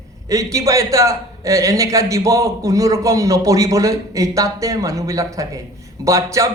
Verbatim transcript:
এই কিবা এটা এনেকা দিব কোনো ৰকম নপঢ়িবলৈ এই তাতে মানুহবিলাক থাকে বাচ্চা